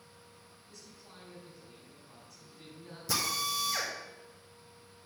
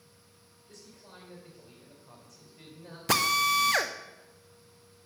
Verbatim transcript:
Just keep flying with me till you in the comments.